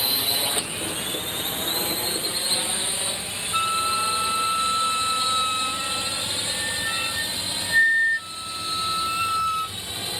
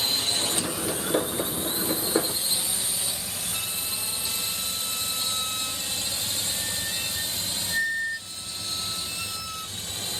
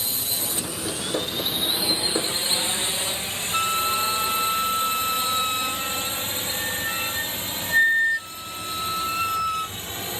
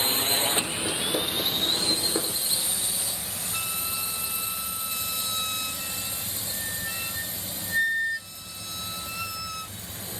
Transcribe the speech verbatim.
(no speech)